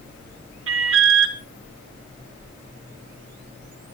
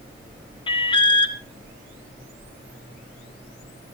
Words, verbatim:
(no speech)